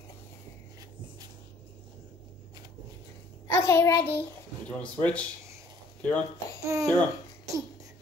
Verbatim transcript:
Okay, ready. Do you want to switch? Kieran? Um, Kieran? Keep.